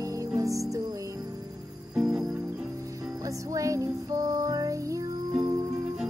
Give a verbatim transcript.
he was doing was waiting for you.